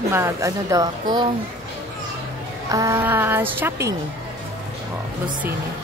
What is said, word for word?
Mag, ano daw ako? Ah, uh, shopping. Oh, Lucini.